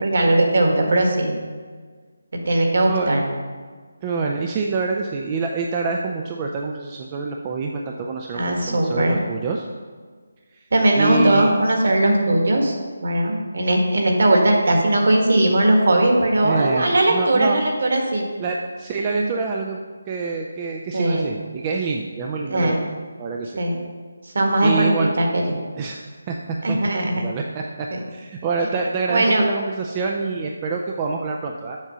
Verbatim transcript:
Porque algo que te gusta, pero sí, te tiene que Y bueno, gustar. y bueno, y sí, la verdad que sí. Y, la- y te agradezco mucho por esta conversación sobre los hobbies. Me encantó conocer un Ah, poquito más sobre los súper. tuyos. También me gustó Y conocer los tuyos. Bueno, en, es- en esta vuelta casi no coincidimos en los hobbies, pero eh, eh, la no, lectura, la no, lectura sí. la, sí, la lectura es algo que, que, que, que sí Sí, coincidimos y que es lindo, que es muy lindo leer. eh, La verdad que sí. sí. Son más Y bueno, deportistas que yo. dale. Sí. Bueno, te, te agradezco por la Bueno, conversación y espero que podamos hablar pronto, ¿ah?